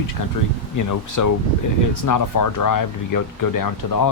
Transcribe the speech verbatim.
huge country, you know, so it's not a far drive to go go down to the